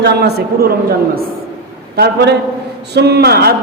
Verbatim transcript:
রমজান মাসে পুরো রমজান মাস। তারপরে সুম্মা